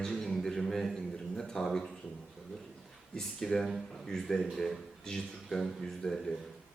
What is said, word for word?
indirime indirimine tabi tutulmaktadır. İSKİ'den yüzde elli, Dijitürk'ten yüzde elli,